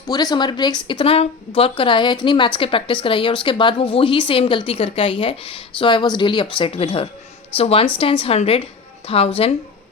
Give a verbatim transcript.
पूरे summer breaks इतना work कराया है, इतनी मैथ्स के प्रैक्टिस कराई है और उसके बाद वो वो ही सेम गलती करके आई है. सो I was really upset with her. So ones tens hundred, thousand,